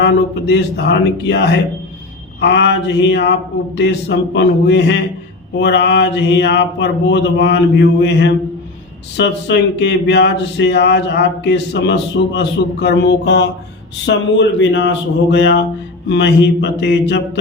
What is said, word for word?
उपदेश धारण किया है। आज ही आप उपदेश संपन्न हुए हैं और आज ही आप प्रबोधवान भी हुए हैं। सत्संग के ब्याज से आज आपके समस्त शुभ अशुभ कर्मों का समूल विनाश हो गया। महीपते जब तक